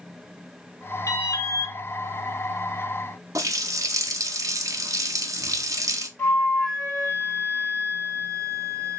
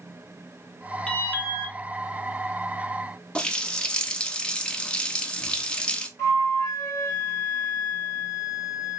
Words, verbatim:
(no speech)